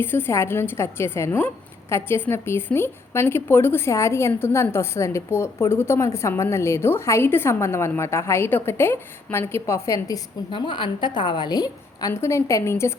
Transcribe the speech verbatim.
పీసు శారీ నుంచి కట్ చేశాను. కట్ చేసిన పీస్ని మనకి పొడుగు శారీ ఎంత ఉందో అంత వస్తుందండి. పొ పొడుగుతో మనకి సంబంధం లేదు, హైట్ సంబంధం అనమాట. హైట్ ఒకటే మనకి పఫ్ ఎంత తీసుకుంటున్నామో అంత కావాలి. అందుకు నేను టెన్ ఇంచెస్